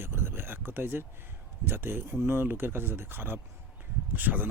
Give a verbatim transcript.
করে দেবে। এক কথায় যে যাতে অন্য লোকের কাছে যাতে খারাপ সাজানো